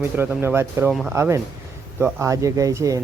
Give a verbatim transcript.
મિત્રો તમને વાત કરવામાં આવે ને તો આ જે ગાય છે